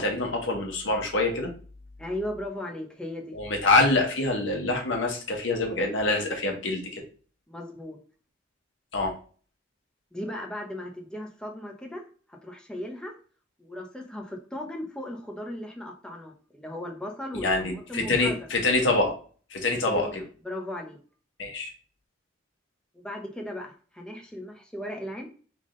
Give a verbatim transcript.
تقريبًا أطول من الصباع بشوية كده. أيوه برافو عليك، هي دي. ومتعلّق فيها ال اللحمة ماسكة فيها زي ما كإنها لازقة فيها بجلد كده. مضبوط. آه. دي بقى بعد ما هتدّيها الصدمة كده، هتروح شايلها وراصصها في الطاجن فوق الخضار اللي إحنا قطّعناه، اللي هو البصل يعني والطماطم في تاني والجزر. في تاني طبقة، في تاني طبقة كده. برافو عليك. ماشي. وبعد كده بقى هنحشي المحشي ورق العنب